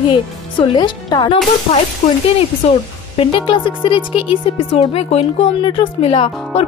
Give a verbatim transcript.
है। So let's start. Number five, Quinton episode. पेंटाक्लासिक series के इस एपिसोड में क्वीन को ओमनिट्रिक्स मिला और